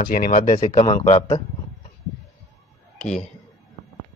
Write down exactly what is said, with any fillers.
यानी मध्य से क्रमांक प्राप्त किए।